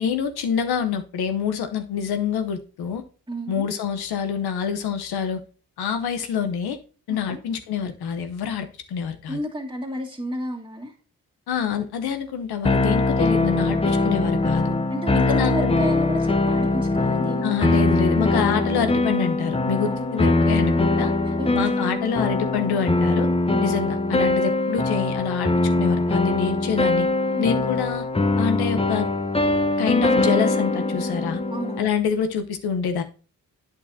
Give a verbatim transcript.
నేను చిన్నగా ఉన్నప్పుడే మూడు సం నాకు నిజంగా గుర్తు. హుహు. మూడు సంవత్సరాలు, నాలుగు సంవత్సరాలు ఆ వయసులోనే నన్ను హుహు. ఆడిపించుకునేవారు కాదు. ఎవ్వరు ఆడిపించుకునేవారు కాదు. ఎందుకంట? అంటే మరీ చిన్నగా ఉన్నావనా? ఆ! అన్ అదే అనుకుంటా. మరి దేనికో తెలీదు నన్ను ఆడిపించుకునేవారు కాదు. అంటే ఇంకా ఉత్తిత్తి నాకు మిరపకాయని కూడా చెప్పి ఆడిపించుకోరా అహా! గేమ్‌లాగా? లేదు లేదు. మాకు ఆటలో అరటిపండు అంటారు. మీకు ఉత్తిత్తి మిరపకాయ అనకుండా మాకు ఉత్తిత్తి ఆటలో అరటిపండు అంటారు. నిజంగా అలాంటిది ఎప్పుడు చేయి అలా ఆడిపించుకునేవారు కాదు. నేను ఏడ్చేదాన్ని. నేను కూడా అంటే ఒక కైండ్ ఆఫ్ జెలస్ అంటారు చూసారా? అవునవును. అలాంటిది కూడా చూపిస్తూ ఉండేదాన్ని.